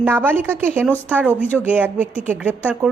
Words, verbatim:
নাবালিকাকে হেনস্থার অভিযোগে এক ব্যক্তিকে গ্রেপ্তার করল